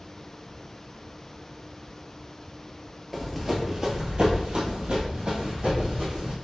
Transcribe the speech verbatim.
(no speech)